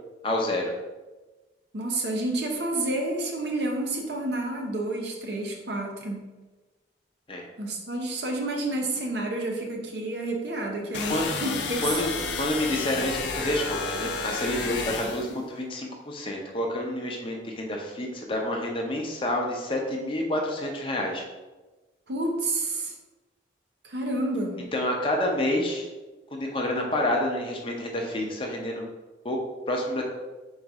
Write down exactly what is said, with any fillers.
ao zero. Nossa, a gente ia fazer esse um milhão se tornar dois, três, quatro. É. Só de, só de imaginar esse cenário eu já fico aqui arrepiada, que é Quando, quando, quando me disseram isso, eu fiz as contas, né? A Selic hoje está a doze vírgula vinte e cinco por cento. Colocando no investimento de renda fixa, dava uma renda mensal de sete mil e quatrocentos reais. Putz, caramba. Então, a cada mês, com com a grana parada no investimento de renda fixa, rendendo pouco, próximo da